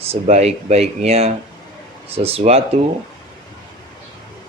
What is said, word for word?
sebaik-baiknya sesuatu